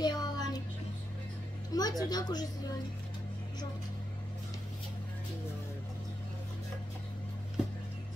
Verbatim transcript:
Сделали. Мой цветок уже сделали. Желтый.